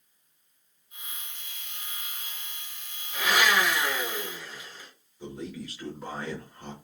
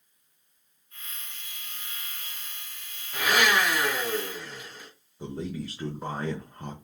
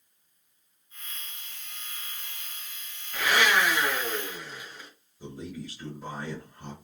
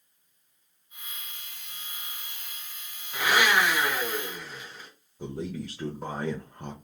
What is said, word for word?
The lady stood by and hopped